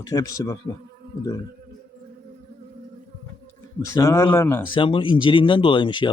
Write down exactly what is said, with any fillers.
Hepsi bak bak. Bu da öyle. Sen bunu, sen bunu inceliğinden dolayı mı şey yaptın?